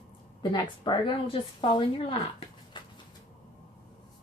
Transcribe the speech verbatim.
The next burr gun will just fall in your lap.